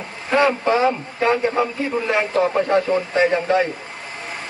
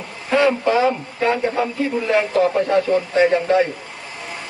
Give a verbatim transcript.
ห้ามปรามการกระทำที่รุนแรงต่อประชาชนแต่อย่างใด